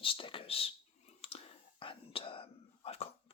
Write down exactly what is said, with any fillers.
stickers, and um, I've got